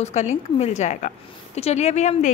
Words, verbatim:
उसका लिंक मिल जाएगा। तो चलिए अभी हम देख